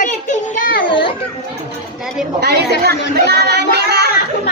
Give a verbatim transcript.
Tinggal. Dari